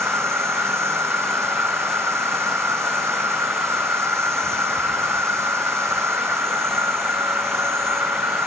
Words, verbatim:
(no speech)